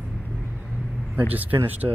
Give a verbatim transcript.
I just finished a